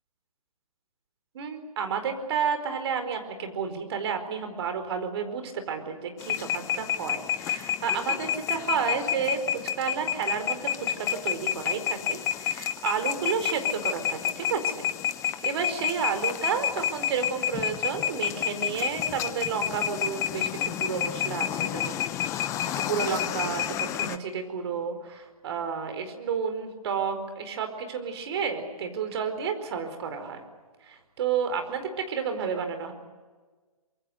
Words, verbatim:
হুম, আমাদেরটা তাহলে আমি আপনাকে বলি, তাহলে আপনি হা- আরো ভালোভাবে বুঝতে পারবেন যে কি তফাৎটা হয়। আ- আমাদের যেটা হয় যে ফুচকাওয়ালা ঠেলার মধ্যে ফুচকা তো তৈরি করাই থাকে, আলুগুলো সেদ্ধ করা থাকে, ঠিক আছে। এবার সেই আলুটা তখন যেরকম প্রয়োজন মেখে নিয়ে তার মধ্যে লঙ্কা হলুদ বেশ কিছু গুঁড়ো মশলা আছে, যেমন গুঁড়ো লঙ্কা, তারপর ধনে জিরে গুঁড়ো, আহ এর নুন, টক, এসব কিছু মিশিয়ে তেঁতুল জল দিয়ে সার্ভ করা হয়। তো আপনাদেরটা কিরকম ভাবে বানানো হয়?